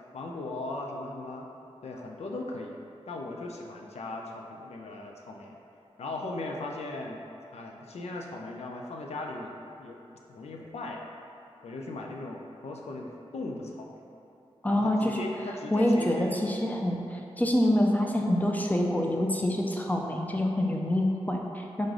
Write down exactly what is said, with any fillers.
芒果什么什么，对，很多都可以，但我就喜欢加草那个草莓。然后后面发现，哎，新鲜的草莓知道吗？放在家里有容易坏，我就去买那种 Costco 那种冻的草莓，哦，就是它直接现我也觉得其实很，其实你有没有发现很多水果，尤其是草莓这种很容易坏，然后